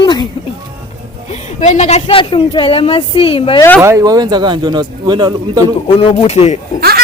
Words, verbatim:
Wena kahlohle ngitshwela amasimba yo. Hayi wawenza kanje wena umntana unobuhle.